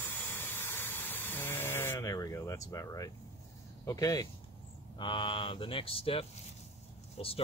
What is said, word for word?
And there we go, that's about right. Okay, uh, the next step, we'll start